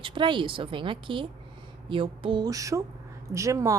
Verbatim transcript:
Para isso, eu venho aqui e eu puxo de modo